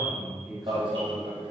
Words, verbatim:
Salve, salve, meu caro.